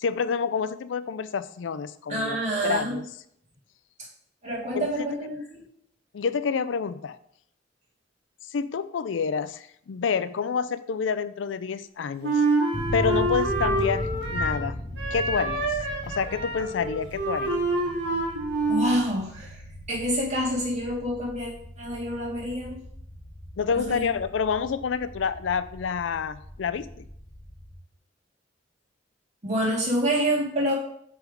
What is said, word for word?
siempre tenemos como ese tipo de conversaciones, como Ah, raros. pero cuéntame, Entonces, cuéntame. yo te quería preguntar, si tú pudieras ver cómo va a ser tu vida dentro de diez años, pero no puedes cambiar nada, ¿qué tú harías? O sea, ¿qué tú pensarías? ¿Qué tú harías? Wow. En ese caso, si yo no puedo cambiar nada, yo no la vería. No te O sea, gustaría verlo, pero vamos a suponer que tú la, la, la, la viste. bueno, si un ejemplo